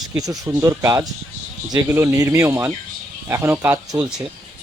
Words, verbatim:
কিছু সুন্দর কাজ যেগুলো নির্মীয়মান, এখনও কাজ চলছে।